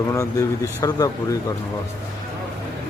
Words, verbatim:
ਜਗਨਨਾਥ ਦੇਵੀ ਦੀ ਸ਼ਰਧਾ ਪੂਰੀ ਕਰਨ ਵਾਸਤੇ।